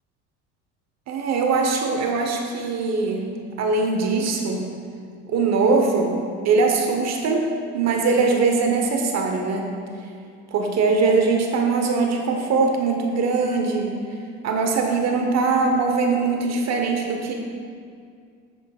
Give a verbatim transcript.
É, eu acho, eu acho que, além disso, o novo, ele assusta, mas ele às vezes é necessário, né? Porque às vezes a gente está numa zona de conforto muito grande, a nossa vida não está movendo muito diferente do que